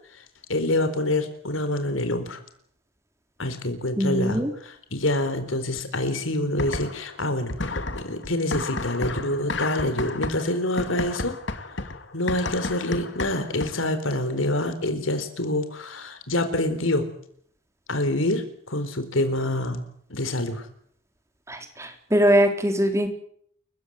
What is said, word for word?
él le va a poner una mano en el hombro al que encuentra al lado. Sí. Y ya, entonces ahí sí uno dice, ah, bueno, ¿qué necesita? ¿Le ayudo tal? ¿Le ayudo? Mientras él no haga eso, no hay que hacerle nada. Él sabe para dónde va, él ya estuvo, ya aprendió a vivir con su tema de salud. Pero vea que eso es bien